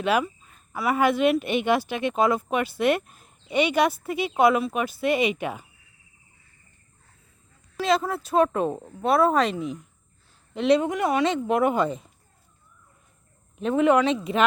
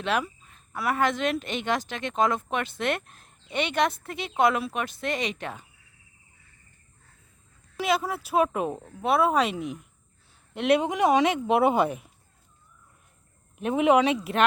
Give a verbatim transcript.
দিলাম। আমার হাজব্যান্ড এই গাছটাকে কলম করছে, এই গাছ থেকে কলম করছে এইটা। এখনো ছোট, বড় হয়নি। এই লেবুগুলো অনেক বড় হয়, লেবুগুলো অনেক গ্রাম।